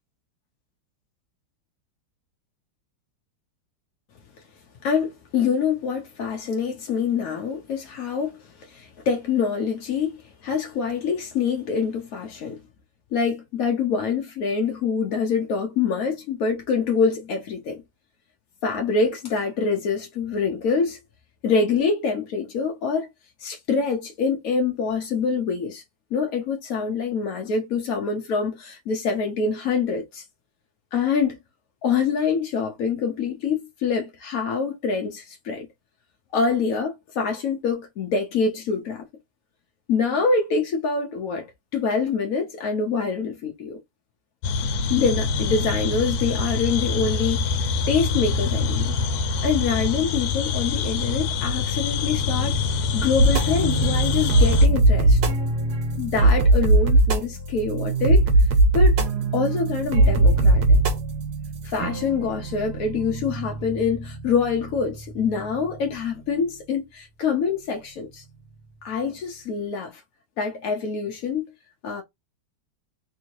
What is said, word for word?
And you know what fascinates me now is how technology has quietly sneaked into fashion. Like that one friend who doesn't talk much but controls everything. Fabrics that resist wrinkles, regulate temperature, or stretch in impossible ways. No, it would sound like magic to someone from the seventeen hundreds. And online shopping completely flipped how trends spread. Earlier, fashion took decades to travel. Now it takes about what twelve minutes and a viral video. Den- designers, they aren't the only tastemakers anymore. And random people on the internet accidentally start global trends while just getting dressed. That alone feels chaotic but also kind of democratic. Fashion gossip, it used to happen in royal courts. Now it happens in comment sections. I just love that evolution. Uh,